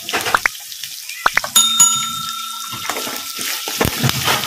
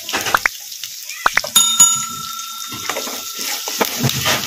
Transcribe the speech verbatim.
(no speech)